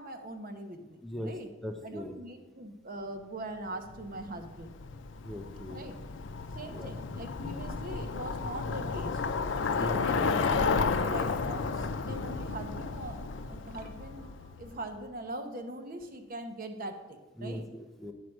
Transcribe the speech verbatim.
my own money with me, Yes, right? that's I don't the need to uh, go and ask to my husband, yes, true. right? Same thing. Like previously, it was not the case. Previously, if wife wants, then only husband, uh, husband, if husband allows, then only she can get that thing, Yes, right? yes, yes.